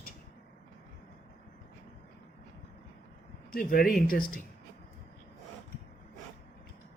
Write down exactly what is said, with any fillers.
Very interesting.